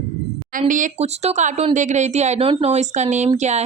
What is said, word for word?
And ये कुछ तो कार्टून देख रही थी, आई डोंट नो इसका नेम क्या है।